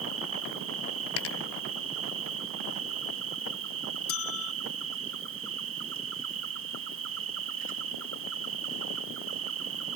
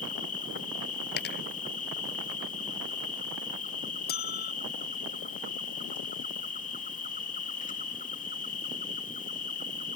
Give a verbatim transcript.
(no speech)